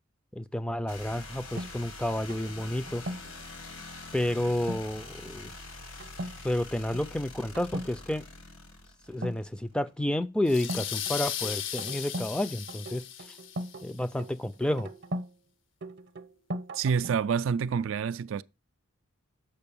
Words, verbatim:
el tema de la granja, pues con un caballo bien bonito, pero, pero tenaz lo que me cuentas, porque es que se se necesita tiempo y dedicación para poder tener ese caballo, entonces es bastante complejo. Sí, está bastante compleja la situación.